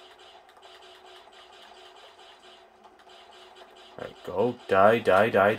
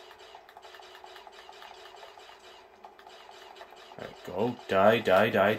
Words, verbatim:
Alright, go. Die, die, die.